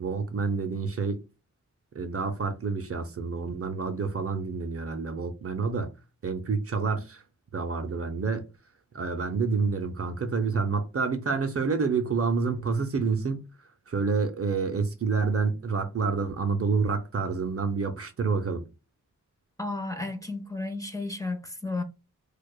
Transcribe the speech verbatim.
Walkman dediğin şey e, daha farklı bir şey aslında. Ondan radyo falan dinleniyor herhalde. Walkman o da. M P üç çalar da vardı bende. E, ben de dinlerim kanka. Tabii sen hatta bir tane söyle de bir kulağımızın pası silinsin. Şöyle e, eskilerden, rocklardan, Anadolu rock tarzından bir yapıştır bakalım. Aa, Erkin Koray'ın şey şarkısı var.